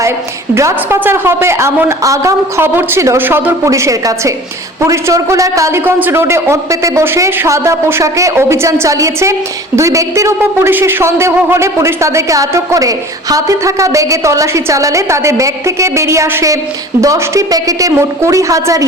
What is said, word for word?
Drugs পাচার হবে এমন আগাম খবর ছিল সদর পুলিশের কাছে। পুলিশ চোরকোলার কালীগঞ্জ রোডে ওঁত পেতে বসে সাদা পোশাকে অভিযান চালিয়েছে। দুই ব্যক্তির উপর পুলিশের সন্দেহ হলে পুলিশ তাদেরকে আটক করে হাতে থাকা ব্যাগে তল্লাশি চালালে তাদের ব্যাগ থেকে বেরিয়ে আসে দশটি প্যাকেটে মোট কুড়ি হাজার